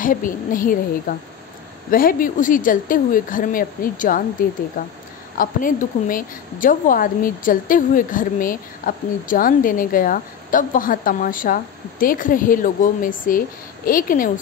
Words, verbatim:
वह भी नहीं रहेगा। वह भी उसी जलते हुए घर में अपनी जान दे देगा। अपने दुख में जब वो आदमी जलते हुए घर में अपनी जान देने गया, तब वहाँ तमाशा देख रहे लोगों में से एक ने